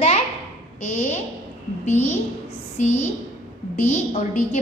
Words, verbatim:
that A, B, C, D और D के